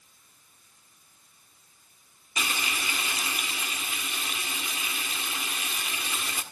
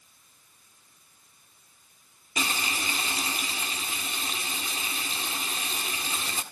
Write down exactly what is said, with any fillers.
(no speech)